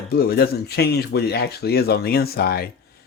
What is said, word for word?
blue. It doesn't change what it actually is on the inside.